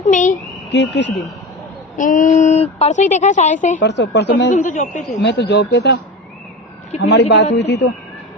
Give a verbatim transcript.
नहीं कि, किस दिन? परसों ही देखा शायद से। परसों परसों मैं तो जॉब पे थे। मैं तो जॉब पे था, हमारी बात हुई थी तो